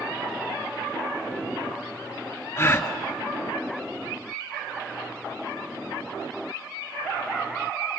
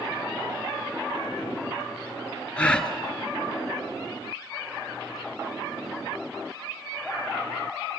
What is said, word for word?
(no speech)